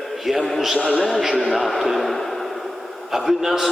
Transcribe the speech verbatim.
Jemu zależy na tym, aby nas